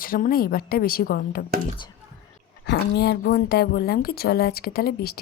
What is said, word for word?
বছর মনে হয় এবারটা বেশি গরমটা দিয়েছে। আমি আর বোন তাই বললাম কি চলো আজকে তাহলে বৃষ্টি